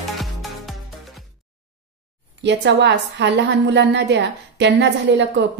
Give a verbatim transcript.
याचा वास हा लहान मुलांना द्या, त्यांना झालेला कफ